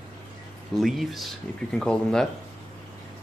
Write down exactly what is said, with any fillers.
leaves, if you can call them that.